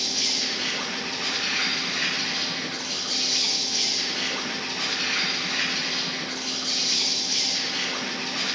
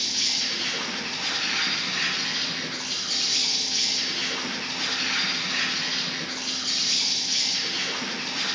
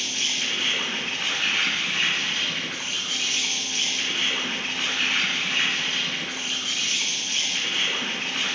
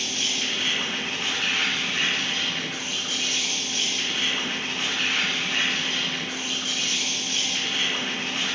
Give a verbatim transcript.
(no speech)